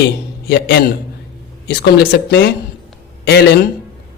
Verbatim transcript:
या एन, इसको हम लिख सकते हैं एल एन